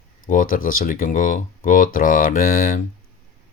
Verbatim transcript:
Gotra tasalikyongo, gotra nem.